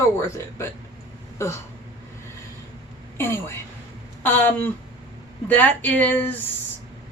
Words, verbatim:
so worth it, but ugh. Anyway, um, that is